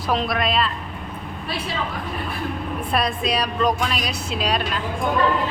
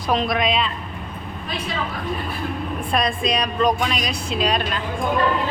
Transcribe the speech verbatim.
संग्राया सासेया ब्लग बानायगासिनो आरोना